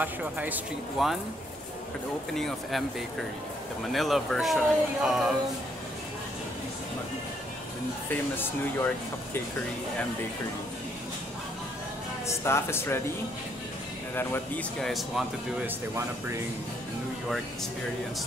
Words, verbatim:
Bonifacio High Street one for the opening of M Bakery, the Manila version of the famous New York cupcakery M Bakery. Staff is ready, and then what these guys want to do is they want to bring New York experience